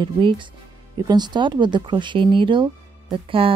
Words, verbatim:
weeks. You can start with the crochet needle, the cap,